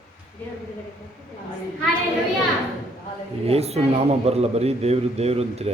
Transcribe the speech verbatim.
ಯೇಸು ನಾಮ ಬರಲ್ಲ, ಬರೀ ದೇವರು ದೇವರು ಅಂತೀರ.